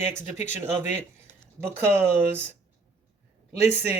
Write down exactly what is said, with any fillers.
depiction of it because, listen,